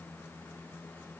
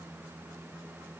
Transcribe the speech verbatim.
(no speech)